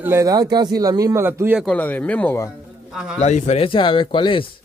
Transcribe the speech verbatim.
La edad casi la misma la tuya con la de Memo, va. Ajá. La diferencia, ¿sabes cuál es?